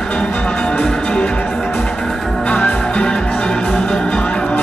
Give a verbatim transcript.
(no speech)